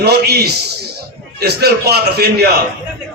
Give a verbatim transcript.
Northeast is still part of India.